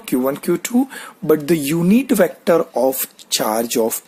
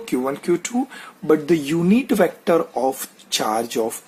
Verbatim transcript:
Q one, Q two, but the unit vector of charge of